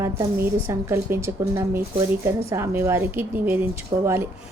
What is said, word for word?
తర్వాత మీరు సంకల్పించుకున్న మీ కోరికను స్వామివారికి నివేదించుకోవాలి.